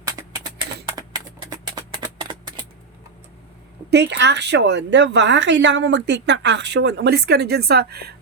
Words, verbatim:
Take action, diba? Kailangan mo mag-take ng action. Umalis ka na dyan sa